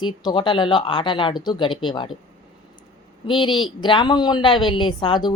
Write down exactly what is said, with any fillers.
తోటలలో ఆటలాడుతూ గడిపేవాడు. వీరి గ్రామం గుండా వెళ్ళే సాధువు